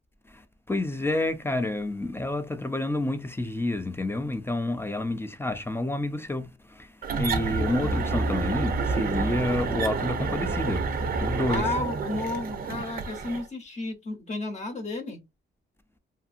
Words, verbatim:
Pois é, cara, ela tá trabalhando muito esses dias, entendeu? Então, aí ela me disse, ah, chama algum amigo seu. E uma outra opção também seria o Alto da Compadecida, o dois. Ah, o novo, caraca, esse eu não assisti. Tu, tu ainda nada dele?